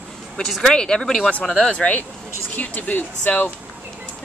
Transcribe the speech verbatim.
which is great. Everybody wants one of those, right? Which is cute to boot. So